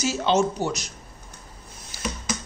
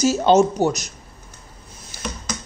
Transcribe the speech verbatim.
outputs.